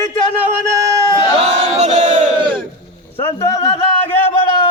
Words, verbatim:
नावाने संतोष दादा आगे बढ़ो।